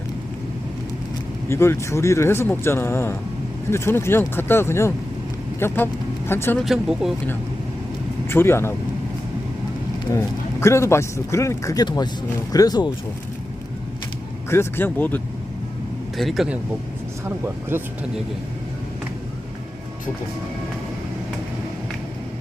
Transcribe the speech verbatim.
이걸 조리를 해서 먹잖아. 근데 저는 그냥 갖다가 그냥 그냥 밥 반찬을 그냥 먹어요. 그냥 조리 안 하고. 어 그래도 맛있어. 그러니 그게 더 맛있어요. 그래서 저 그래서 그냥 먹어도 되니까 그냥 먹 사는 거야. 그래서 좋다는 얘기예요. 두부.